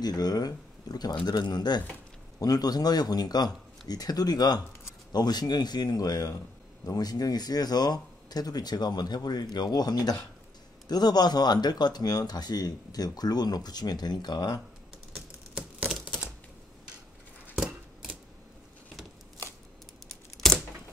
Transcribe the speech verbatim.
를 이렇게 만들었는데 오늘 또 생각해 보니까 이 테두리가 너무 신경이 쓰이는 거예요. 너무 신경이 쓰여서 테두리 제거 한번 해보려고 합니다. 뜯어봐서 안 될 것 같으면 다시 이렇게 글루건으로 붙이면 되니까.